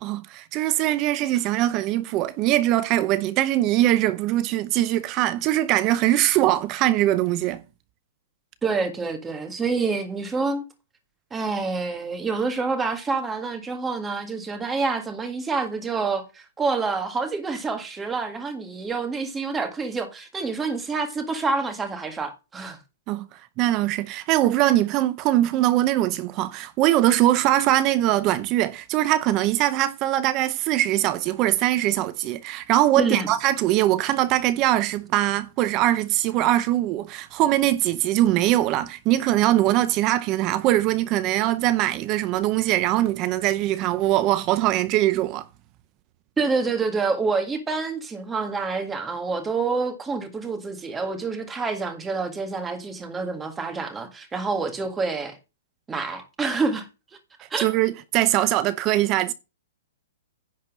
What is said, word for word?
哦，就是虽然这件事情想想很离谱，你也知道它有问题，但是你也忍不住去继续看，就是感觉很爽，看这个东西。对对对，所以你说，哎，有的时候吧，刷完了之后呢，就觉得，哎呀，怎么一下子就过了好几个小时了？然后你又内心有点愧疚。那你说你下次不刷了吗？下次还刷？哦，那倒是。哎，我不知道你碰碰没碰到过那种情况。我有的时候刷刷那个短剧，就是它可能一下子它分了大概四十小集或者三十小集，然后我点到嗯。它主页，我看到大概第二十八或者是二十七或者二十五，后面那几集就没有了。你可能要挪到其他平台，或者说你可能要再买一个什么东西，然后你才能再继续看。我我我好讨厌这一种啊！对对对对对，我一般情况下来讲啊，我都控制不住自己，我就是太想知道接下来剧情的怎么发展了，然后我就会买。就是再小小的磕一下